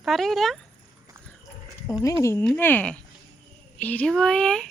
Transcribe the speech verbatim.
പറയൂല ഒന്ന് നിന്നേ എരുപോയേ